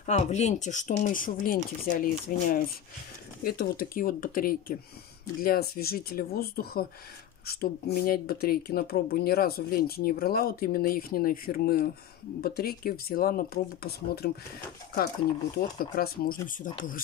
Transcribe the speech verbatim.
А, в ленте, что мы еще в ленте взяли, извиняюсь. Это вот такие вот батарейки для освежителя воздуха, чтобы менять батарейки на пробу. Ни разу в ленте не брала, вот именно ихней фирмы батарейки взяла на пробу, посмотрим, как они будут. Вот как раз можно сюда положить.